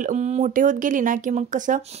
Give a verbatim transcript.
मोठे होत गेली ना की मग कसं